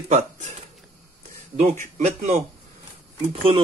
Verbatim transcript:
pattes. Donc maintenant, nous prenons